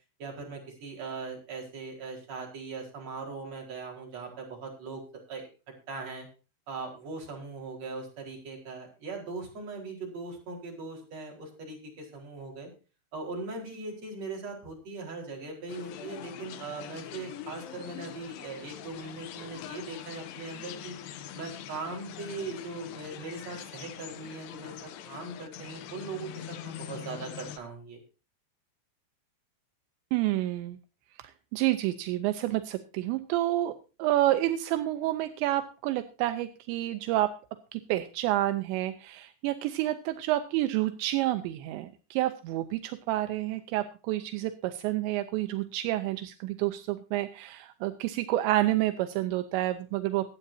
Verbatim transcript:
या फिर मैं किसी अ, ऐसे अ, शादी या समारोह में गया हूँ जहाँ पे बहुत लोग अ, इकट्ठा हैं अ, वो समूह हो गया उस तरीके का या दोस्तों में भी जो दोस्तों के दोस्त हैं उस तरीके के समूह हो गए। अ, उनमें भी ये चीज़ मेरे साथ होती है, हर जगह पे ही होती है लेकिन अ, वैसे ख़ासकर मैंने अभी अ, एक दो महीने से मैंने ये देखा है अपने अंदर कि मैं काम पे जो मे मेरे साथ सहकर्मी हैं, जो मेरे साथ काम करते हैं, उन लोगों के साथ मैं बहुत ज़्यादा करता हूँ ये। हुँ। जी, जी, जी, मैं समझ सकती हूँ। तो अ, इन समूहों में क्या आपको लगता है कि जो आप आपकी पहचान है या किसी हद तक जो आपकी रुचियाँ भी हैं, क्या आप वो भी छुपा रहे हैं? क्या आपको कोई चीज़ें पसंद है या कोई रुचियाँ हैं, जैसे कभी दोस्तों में अ, किसी को एनिमे पसंद होता है मगर वो